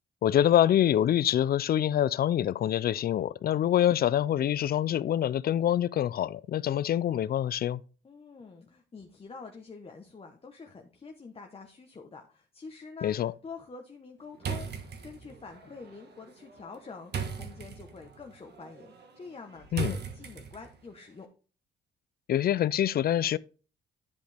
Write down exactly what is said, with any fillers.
我觉得吧，绿有绿植和树荫，还有长椅的空间最吸引我。那如果有小摊或者艺术装置，温暖的灯光就更好了。那怎么兼顾美观和实用？嗯，你提到的这些元素啊，都是很贴近大家需求的。其实呢，没错，多和居民沟通，根据反馈灵活的去调整，空间就会更受欢迎。这样呢，就会嗯，既美观又实用。有些很基础但是实用。